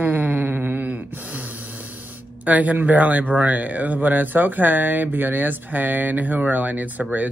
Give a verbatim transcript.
Mm. I can barely breathe, but it's okay. Beauty is pain. Who really needs to breathe?